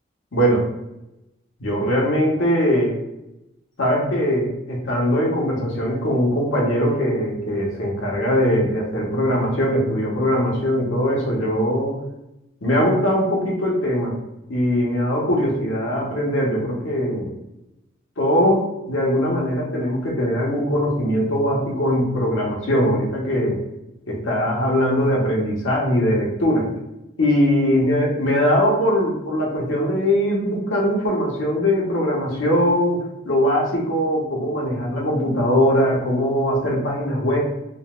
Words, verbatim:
Bueno, yo realmente, sabes que estando en conversaciones con un compañero que, que se encarga de, de hacer programación, que estudió programación y todo eso, yo me ha gustado un poquito el tema y me ha dado curiosidad aprender. Yo creo que todos de alguna manera tenemos que tener algún conocimiento básico en programación, ahorita que, que estás hablando de aprendizaje y de lectura. Y me, me he dado por, por la cuestión de ir buscando información de programación, lo básico, cómo manejar la computadora, cómo hacer páginas web.